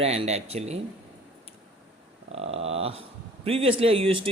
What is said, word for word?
brand actually. Uh, previously I used to